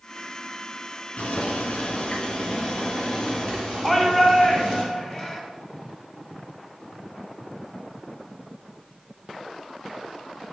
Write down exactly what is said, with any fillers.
Are you ready?